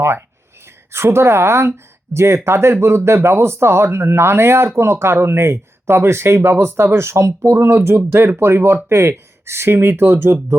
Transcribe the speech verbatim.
হয়। সুতরাং যে তাদের বিরুদ্ধে ব্যবস্থা না নেওয়ার কোনো কারণ নেই, তবে সেই ব্যবস্থা হবে সম্পূর্ণ যুদ্ধের পরিবর্তে সীমিত যুদ্ধ।